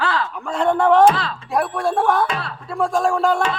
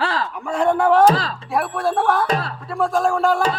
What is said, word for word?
అమ్మ నాన్నవా దేవ పూజ అన్నవా కుటుంబ చల్లగా ఉండాలా